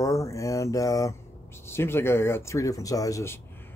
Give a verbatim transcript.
And uh, seems like I got three different sizes.